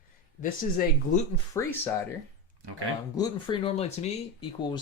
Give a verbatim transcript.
This is a gluten-free cider. Okay. Um, gluten-free normally to me equals